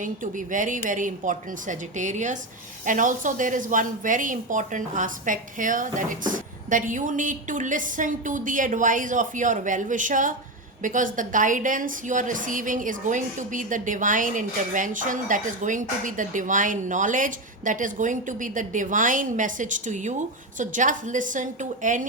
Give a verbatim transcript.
going to be very very important, Sagittarius. And also there is one very important aspect here, that it's that you need to listen to the advice of your well-wisher, because the guidance you are receiving is going to be the divine intervention, that is going to be the divine knowledge, that is going to be the divine message to you. So just listen to any